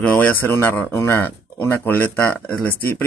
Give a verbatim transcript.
me voy a hacer una, una, una coleta, el estilo.